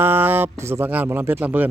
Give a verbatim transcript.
ครับที่สำนักงานหมอลำเพชรลำเพลิน